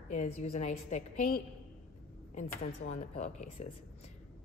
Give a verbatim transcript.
is use a nice thick paint and stencil on the pillowcases.